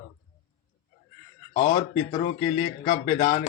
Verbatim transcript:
और पितरों के लिए कब विधान